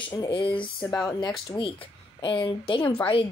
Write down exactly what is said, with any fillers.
is about next week, and they invited